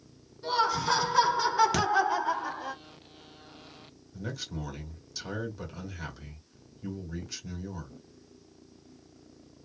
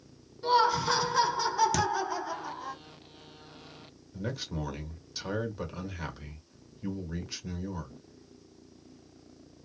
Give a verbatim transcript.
The next morning, tired but unhappy, you will reach New York.